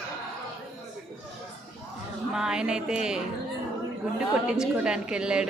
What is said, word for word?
మా ఆయన అయితే గుండు కొట్టించుకోవడానికి వెళ్ళాడు.